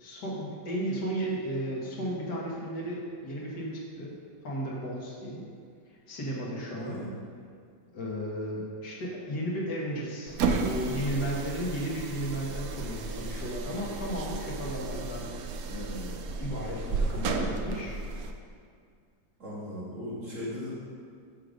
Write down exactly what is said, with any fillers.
Son, en son yeni, e, son bir tane filmleri, yeni bir film çıktı. Thunderbolts diye. Sinemada şu an. Ee, işte yeni bir Avengers. Yenilmezlerin yeni bir yenilmezler konusu konuşuyorlar ama tamamı yapanlardan e, ibaret bir takım yapmış. Ama o şeyde